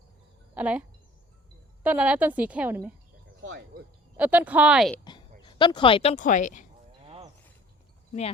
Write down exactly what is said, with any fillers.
อะไรต้นอะไรต้นสีแค่วนี่ไหมเออต้นคอยต้นข่อยต้นข่อย